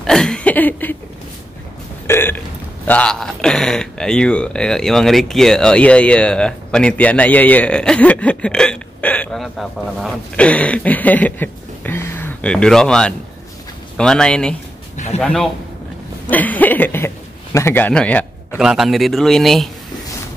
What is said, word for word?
Ah, ayo, Imang Riki ya. Oh iya iya, panitiana iya iya. Perang apa naon? Durrahman. Kemana ini? Nagano. Nagano ya. Perkenalkan diri dulu ini.